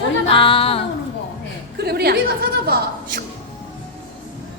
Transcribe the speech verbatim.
찾아봐. 아. 찾아오는 거. 해. 그래 우리가 찾아봐.